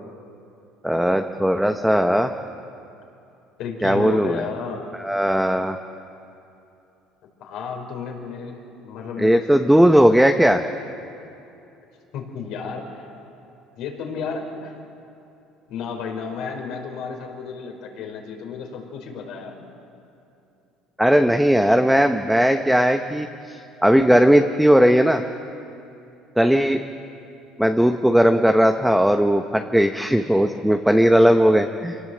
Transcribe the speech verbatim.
अ, थोड़ा सा क्या ट्रिकी हो बोलूं मैं? गया ना। अ, हाँ अब तुमने मुझे मतलब ये तो दूध हो गया क्या? यार ये तुम यार, ना भाई ना, मैं नहीं, मैं तुम्हारे साथ मुझे नहीं लगता खेलना चाहिए, तुम्हें तो सब कुछ ही पता है यार। अरे नहीं यार, मैं मैं क्या है कि अभी गर्मी इतनी हो रही है ना। कल ही मैं दूध को गर्म कर रहा था और वो फट गई उसमें पनीर अलग हो गए।